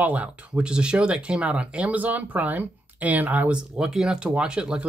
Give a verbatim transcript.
Fallout, which is a show that came out on Amazon Prime, and I was lucky enough to watch it. Luckily,